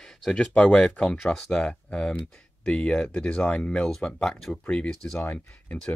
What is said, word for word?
So just by way of contrast there, um, the uh, the design Mills went back to a previous design in terms